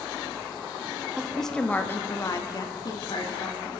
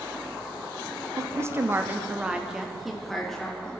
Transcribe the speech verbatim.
Has Mister Marvin arrived yet?" he inquired sharply.